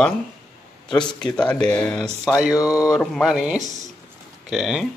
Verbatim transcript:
Terus kita ada sayur manis. Oke.